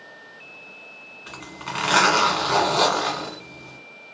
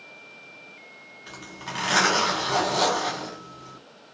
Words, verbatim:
(no speech)